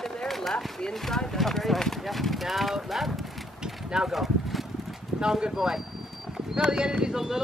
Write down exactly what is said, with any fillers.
left in there, left, the inside, that's oh, right. Sorry. Yep. Now left. Now go. Tell him good boy. You know the energy's a little